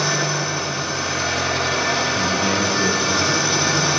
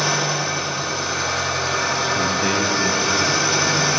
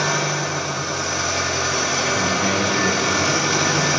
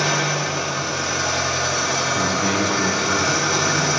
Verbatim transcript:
Enviar directory.